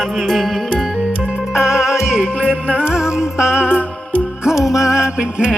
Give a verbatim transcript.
อายเกลือนน้ำตาเข้ามาเป็นแค่